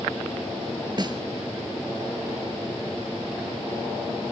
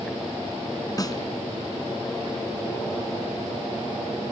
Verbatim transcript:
(no speech)